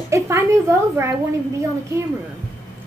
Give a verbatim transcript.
If I move over, I won't even be on the camera.